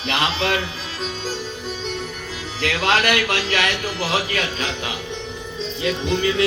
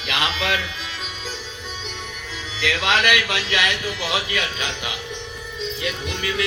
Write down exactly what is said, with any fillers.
यहाँ पर देवालय बन जाए तो बहुत ही अच्छा था। ये भूमि में